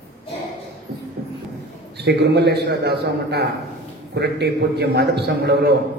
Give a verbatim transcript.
ಶ್ರೀ ಗುರುಮಲ್ಲೇಶ್ವರ ದಾಸೋಹ ಮಠ ಕುರಟ್ಟಿ ಪೂಜ್ಯ ಮಾದಪ್ಪ ಸ್ವಾಮಿಗಳವರು